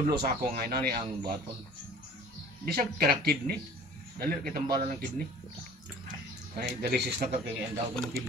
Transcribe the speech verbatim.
Puno sa ako nga nani ang baton. Di siya kira kidney. Dali kita tambalan ng kidney. Kaya dialysis na ka kaya ang daw kidney.